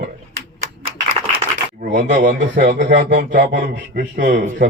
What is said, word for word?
ఇప్పుడు వంద వంద వంద శాతం చేపలు ఫిష్